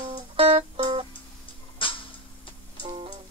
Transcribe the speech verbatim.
(no speech)